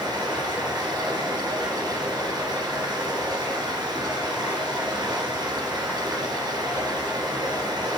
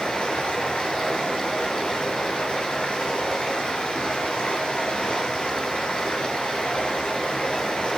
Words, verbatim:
(no speech)